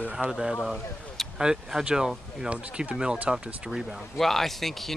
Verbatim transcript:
How did that? Uh, how how'd y'all, you know, just keep the mental toughness to rebound? Well, I think you.